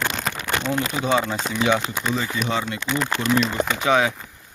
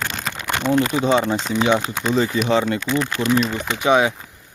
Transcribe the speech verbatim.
Вон тут гарна сім'я, тут великий гарний клуб, кормів вистачає.